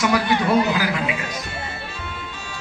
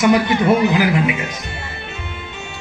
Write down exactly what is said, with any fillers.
समर्पित होऊ भनेर भन्ने गर्छ।